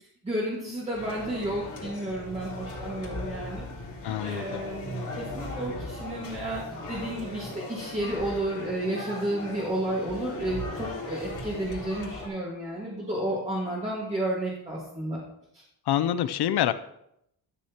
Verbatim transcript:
Görüntüsü de bence yok. Bilmiyorum, ben hoşlanmıyorum yani. Anladım. Eee, kesinlikle o kişinin veya dediğin gibi, işte, iş yeri olur, eee, yaşadığın bir olay olur, eee, çok etki edebileceğini düşünüyorum yani. Bu da o anlardan bir örnekti aslında. Anladım. Şeyi merak